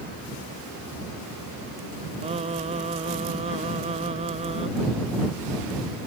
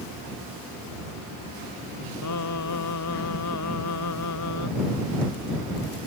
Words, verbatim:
(no speech)